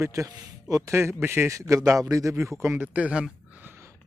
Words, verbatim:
ਵਿੱਚ ਉੱਥੇ ਵਿਸ਼ੇਸ਼ ਗਿਰਦਾਵਰੀ ਦੇ ਵੀ ਹੁਕਮ ਦਿੱਤੇ ਸਨ।